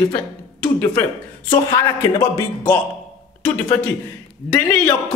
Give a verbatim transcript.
different, two different. So Allah can never be God. Two different things. They need your